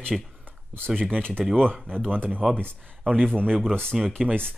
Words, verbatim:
O Seu Gigante Interior, né, do Anthony Robbins. É um livro meio grossinho aqui, mas